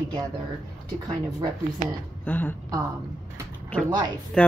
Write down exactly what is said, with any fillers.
together to kind of represent uh-huh. um, her life. That